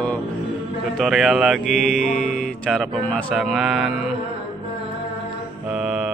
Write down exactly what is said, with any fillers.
Tutorial lagi cara pemasangan uh,